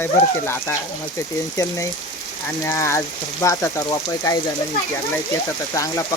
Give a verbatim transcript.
भरतीला आता मग ते टेन्शन नाही. आणि आज भाताचा रोपही काही जणांनी विचारलाय त्याचा तर चांगला